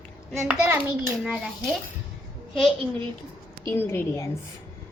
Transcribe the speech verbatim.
नंतर आम्ही घेणार आहे हे इन्ग्रेडियंट्स इन्ग्रेडियंट्स